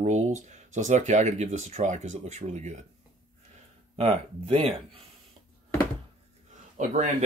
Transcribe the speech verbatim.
rules. So I said, okay, I got to give this a try because it looks really good. All right, then a grand